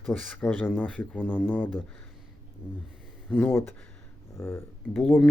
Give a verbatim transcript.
Хтось скаже, нафіг вона надо. Ну от, було